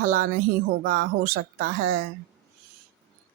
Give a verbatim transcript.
भला नहीं होगा, हो सकता है।